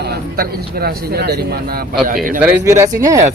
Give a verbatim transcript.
Terinspirasinya dari mana? Oke, okay, terinspirasinya ya